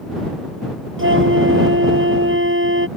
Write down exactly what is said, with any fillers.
(no speech)